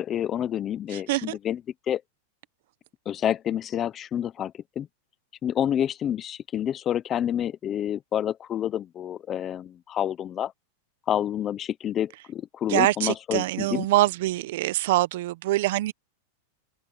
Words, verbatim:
Eee, ona döneyim. Eee, şimdi Venedik'te özellikle mesela şunu da fark ettim. Şimdi onu geçtim bir şekilde. Sonra kendimi, eee, bu arada kuruladım bu, emm, havlumla. Havlumla bir şekilde, ııı, kurulayıp ondan sonra Gerçekten giydim. inanılmaz bir, eee, sağduyu. Böyle, hani